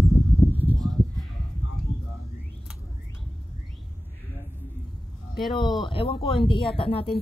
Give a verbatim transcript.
Pero ewan ko, hindi yata natin